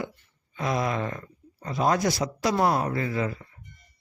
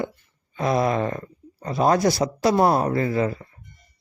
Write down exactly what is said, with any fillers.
ராஜ சத்தமா அப்படின்றார்.